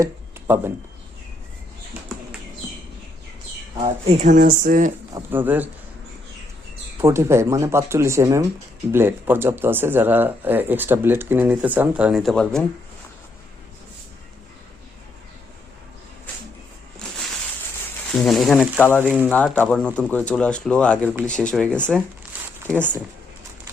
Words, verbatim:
পাবেন। আর এখানে আছে আপনাদের ফোর্টি ফাইভ মানে পাঁচচল্লিশ এম এম ব্লেড পর্যাপ্ত আছে, যারা এক্সট্রা ব্লেড কিনে নিতে চান তারা নিতে পারবেন। এখানে এখানে কালারিং নাট আবার নতুন করে চলে আসলো, আগেরগুলি শেষ হয়ে গেছে, ঠিক আছে।